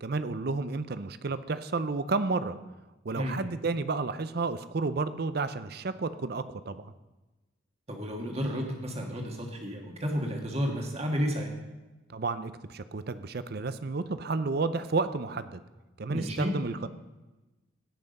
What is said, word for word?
كمان قُل لهم إمتى المشكلة بتحصل وكام مرّة، ولو إمم. حد تاني بقى لاحظها اذكره برضه ده عشان الشكوى تكون أقوى طبعًا. طب ولو الإدارة ردِّت مثلًا رَد سطحي أو اكتفوا بالاعتذار بس، أعمل إيه ساعتها؟ طبعًا اكتب شكوتك بشكل رسمي واطلب حل واضح في وقت محدد، كمان ماشي. استخدم الق